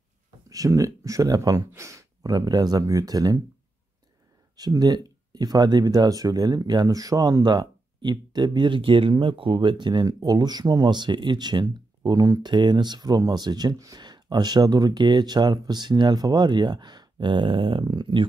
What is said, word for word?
Şimdi şöyle yapalım. Burayı biraz da büyütelim. Şimdi ifadeyi bir daha söyleyelim. Yani şu anda ipte bir gerilme kuvvetinin oluşmaması için, bunun T'nin sıfır olması için aşağı doğru G çarpı sinyal alfa var ya, e,